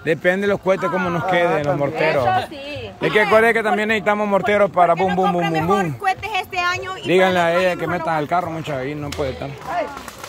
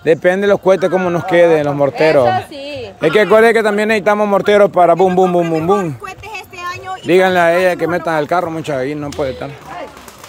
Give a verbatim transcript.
Depende de los cohetes como nos queden, los morteros. Sí. Es que acuérdense que también necesitamos morteros para boom, boom, boom, boom, boom. Díganle a ella que metan al carro mucho ahí, no puede estar.